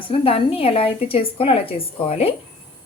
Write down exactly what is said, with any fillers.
అసలు దాన్ని ఎలా అయితే చేసుకోవాలో అలా చేసుకోవాలి.